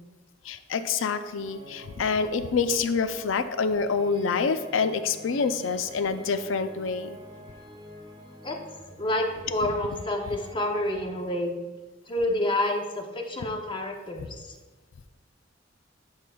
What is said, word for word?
Exactly. And it makes you reflect on your own life and experiences in a different way. It's like a form of self-discovery in a way, through the eyes of fictional characters.